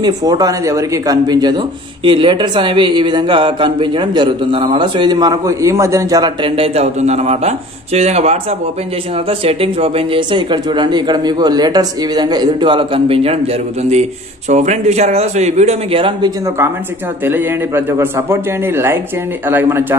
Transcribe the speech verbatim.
మీ photo అనేది ఎవరికి కనిపించదు. ఈ లెటర్స్ అనేవి ఈ విధంగా కనిపించడం జరుగుతుంది అనమాట. సో ఇది మనకు ఈ మధ్యన చాలా ట్రెండ్ అయితే అవుతుంది అనమాట. సో ఈ విధంగా వాట్సాప్ ఓపెన్ చేసిన తర్వాత సెట్టింగ్స్ ఓపెన్ చేస్తే ఇక్కడ చూడండి, ఇక్కడ మీకు లెటర్స్ ఈ విధంగా ఎదుటి వాళ్ళకి కనిపించడం జరుగుతుంది. సో ఫ్రెండ్ చూశారు కదా. సో ఈ వీడియో మీకు ఎలా అనిపించిందో కామెంట్ సెక్షన్ లో తెలియజేయండి. ప్రతి ఒక్కరు సపోర్ట్ చేయండి, లైక్ చేయండి, అలాగే మన